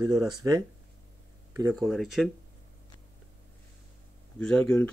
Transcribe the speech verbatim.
koridoras ve plakalar için güzel görüntü